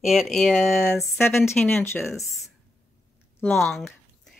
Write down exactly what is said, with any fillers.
It is seventeen inches long.